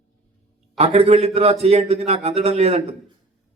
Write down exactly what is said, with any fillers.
అక్కడికి వెళ్ళిన తర్వాత చెయ్యంటుంది, నాకు అందడం లేదంటుంది.